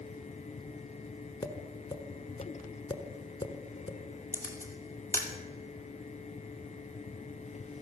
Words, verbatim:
(no speech)